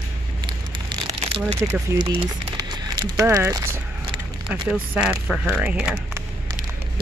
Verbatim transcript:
I'm going to take a few of these, but I feel sad for her right here.